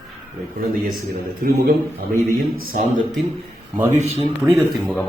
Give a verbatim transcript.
குழந்தை இயேசுவின் திருமுகம் அமைதியின், சாந்தத்தின், மகிழ்ச்சியின், புனிதத்தின் முகம்.